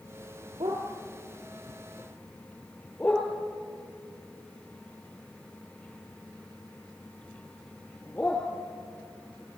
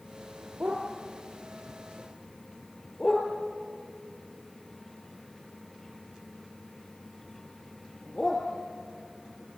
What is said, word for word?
(no speech)